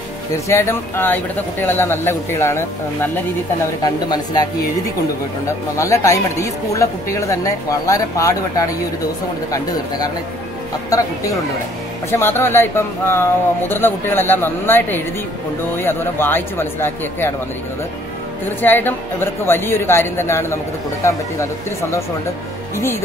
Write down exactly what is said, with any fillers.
തീർച്ചയായിട്ടും ഇവിടുത്തെ കുട്ടികളെല്ലാം നല്ല കുട്ടികളാണ്. നല്ല രീതിയിൽ തന്നെ അവർ കണ്ട് മനസ്സിലാക്കി എഴുതി കൊണ്ടുപോയിട്ടുണ്ട്. നല്ല ടൈം എടുത്ത് ഈ സ്കൂളിലെ കുട്ടികൾ തന്നെ വളരെ പാടുപെട്ടാണ് ഈ ഒരു ദിവസം കൊണ്ട് കണ്ടു തീർത്തത്. കാരണം അത്ര കുട്ടികളുണ്ട് ഇവിടെ. പക്ഷെ മാത്രമല്ല ഇപ്പം മുതിർന്ന കുട്ടികളെല്ലാം നന്നായിട്ട് എഴുതി കൊണ്ടുപോയി അതുപോലെ വായിച്ച് മനസ്സിലാക്കിയൊക്കെയാണ് വന്നിരിക്കുന്നത്. തീർച്ചയായിട്ടും ഇവർക്ക് വലിയൊരു കാര്യം തന്നെയാണ് നമുക്കിത് കൊടുക്കാൻ പറ്റിയത്. അത് ഒത്തിരി സന്തോഷമുണ്ട്. ഇനി